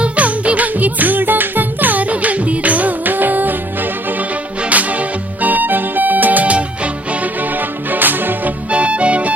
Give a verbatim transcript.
వంగి వంగి చూడ కంగారు గుందిరో